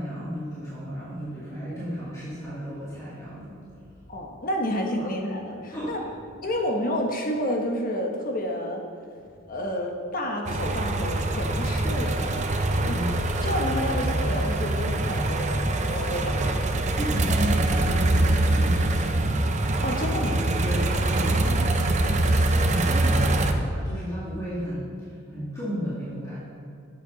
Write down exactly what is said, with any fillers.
然后就补充，然后就比如说还是正常吃其他的肉和菜这样子。哦，那你还挺厉害的。那因为我没有吃过，就是特别呃大口大口的甜食，嗯，这样的话就感觉就是哦，真的吗？就是它不会很很重的那种感觉。